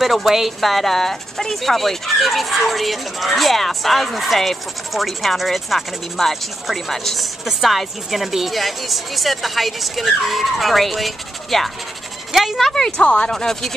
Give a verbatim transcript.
bit of weight, but uh, but he's maybe, probably maybe forty at the most. Yeah, I was gonna say forty pounder. It's not gonna be much. He's pretty much the size he's gonna be. Yeah, he's he's at the height he's gonna be probably. Great. Yeah, yeah. He's not very tall. I don't know if you can.